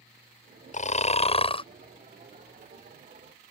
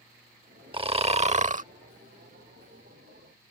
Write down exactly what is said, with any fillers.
(no speech)